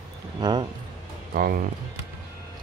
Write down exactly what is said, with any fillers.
Đó. Còn